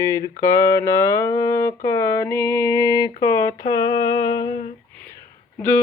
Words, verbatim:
এর কানা কানি কথা